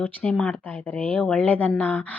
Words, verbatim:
ಯೋಚನೆ ಮಾಡ್ತಾ ಇದ್ದಾರೆ ಒಳ್ಳೆಯದನ್ನು